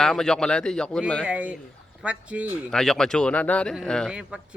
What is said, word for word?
มายกมาเลยที่ยกขึ้นมาเลยฟักชียกมาโชว์หน้าหน้าดิ